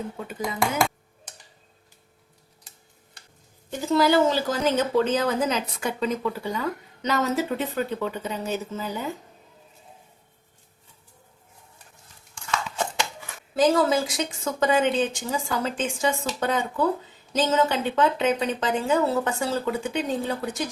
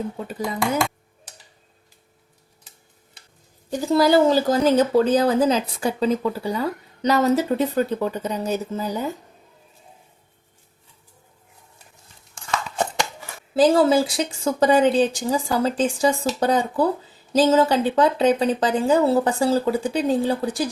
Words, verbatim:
போட்டுக்கலாங்க. இதுக்கு மேலே உங்களுக்கு வந்து நீங்கள் பொடியாக வந்து நட்ஸ் கட் பண்ணி போட்டுக்கலாம். நான் வந்து டுட்டி ஃப்ரூட்டி போட்டுக்கிறேங்க. இதுக்கு மேலே மேங்கோ மில்க் ஷேக் சூப்பராக ரெடி ஆயிடுச்சுங்க. செம்ம டேஸ்ட்டாக சூப்பராக இருக்கும். நீங்களும் கண்டிப்பாக ட்ரை பண்ணி பாருங்கள். உங்கள் பசங்களுக்கு கொடுத்துட்டு நீங்களும் குடிச்சு